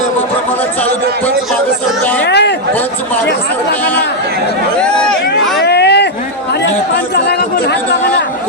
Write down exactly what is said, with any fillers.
प्रमाणात चालू दे पंच मागे सरकार पंच मागे सरकार